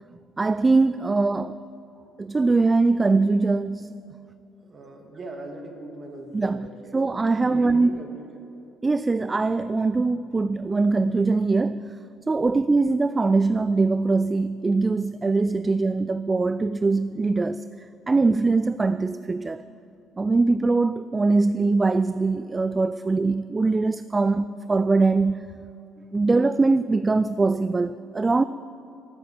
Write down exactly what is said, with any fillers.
I think. Uh, so, do you have any conclusions? Yeah. So, I have one. Yes, yes, I want to put one conclusion here. So, voting is the foundation of democracy. It gives every citizen the power to choose leaders and influence the country's future. Uh, when people vote honestly, wisely, uh, thoughtfully, good leaders come forward and development becomes possible. Wrong